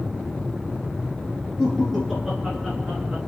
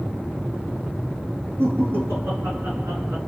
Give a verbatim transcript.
(no speech)